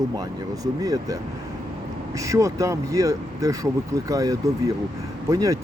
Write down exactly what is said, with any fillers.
тумані, розумієте? Що там є те, що викликає довіру? Поняття